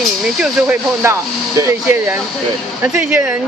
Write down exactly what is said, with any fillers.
里面就是会碰到这些人，对，那这些人